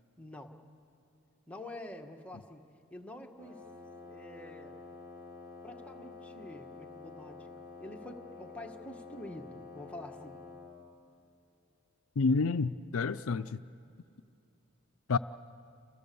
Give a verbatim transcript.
Não. Não é, vamos falar assim, ele não é conhecido, é, praticamente, como é que eu vou dar uma dica? Ele foi um país construído, vamos falar assim. Hum, interessante. Tá.